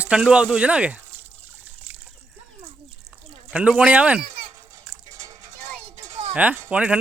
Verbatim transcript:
ઠંડુ આવતું છે ને કે ઠંડુ પાણી આવે ને હે પાણી ઠંડુ